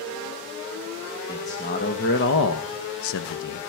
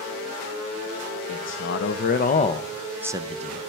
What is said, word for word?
It's not over at all, said the deer.